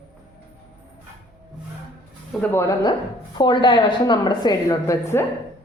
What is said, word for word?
ഇതുപോലെ ഒന്ന് ഫോൾഡായ വശം നമ്മുടെ സൈഡിലോട്ട് വെച്ച്